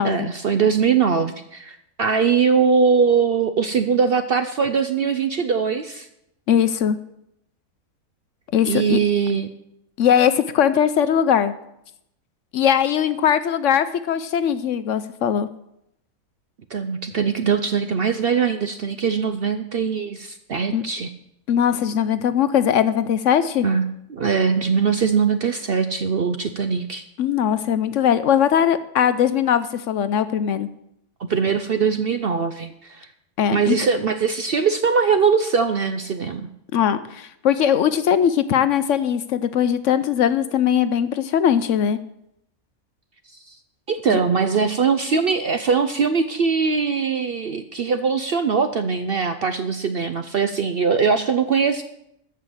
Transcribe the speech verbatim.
É, foi em dois mil e nove. Aí o, o segundo Avatar foi em dois mil e vinte e dois. Isso, isso. E, E e aí esse ficou em terceiro lugar. E aí em quarto lugar fica o Titanic, igual você falou. então, o Titanic, não, o Titanic é mais velho ainda. O Titanic é de noventa e sete. Nossa, de noventa alguma coisa. É noventa e sete? Ah, é, de mil novecentos e noventa e sete, o, o Titanic. Nossa, é muito velho. O Avatar, ah, dois mil e nove você falou, né? O primeiro. O primeiro foi dois mil e nove. É, Mas, isso, então. mas esses filmes foi uma revolução, né, no cinema. Ah, porque o Titanic tá nessa lista depois de tantos anos também é bem impressionante, né? Então, Ti- mas é, foi um filme, é, foi um filme que, que revolucionou também, né, a parte do cinema. Foi assim, eu, eu acho que eu não conheço.